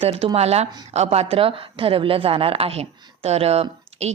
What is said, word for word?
तर तुम्हाला अपात्र ठरवलं जाणार आहे. तर